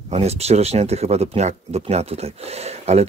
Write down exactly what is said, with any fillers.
On jest przyrośnięty chyba do pnia, do pnia tutaj. Ale